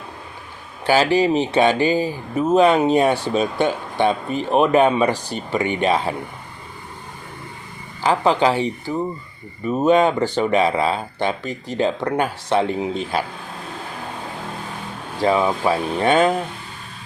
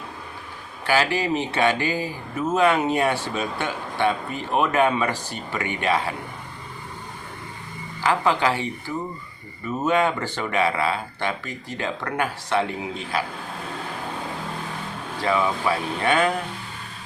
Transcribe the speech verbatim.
Kade mi kade duangnya sebelte tapi oda mersi peridahan. Apakah itu? Dua bersaudara tapi tidak pernah saling lihat. Jawabannya